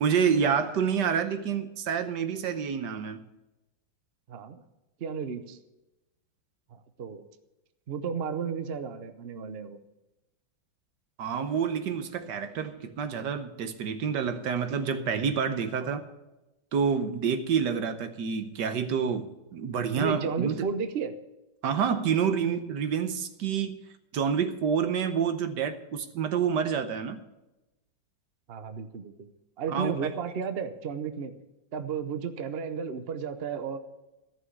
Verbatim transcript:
मुझे याद तो नहीं आ रहा लेकिन शायद मे बी शायद यही नाम है। हाँ, कियानू रीव्स। हाँ तो वो तो मार्वल में भी शायद आ रहे आने वाले हैं वो। हाँ वो, लेकिन उसका कैरेक्टर कितना ज्यादा डेस्परेटिंग लगता है, मतलब जब पहली बार देखा था तो देख के ही लग रहा था कि क्या ही तो बढ़िया तूने जॉन विक फोर मतलब। देखी है? हाँ हाँ, कीनो रिवेंस की जॉन विक फोर में वो जो डेड उस मतलब वो मर जाता है ना। हाँ हाँ बिल्कुल बिल्कुल। अरे हाँ तुम्हें वो वो मैं पार्ट याद है जॉन विक में? तब वो जो कैमरा एंगल ऊपर जाता है और